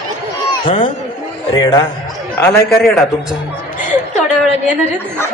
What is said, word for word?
हा रेडा आलाय का रेडा तुमचा? थोड्या वेळाने येणार.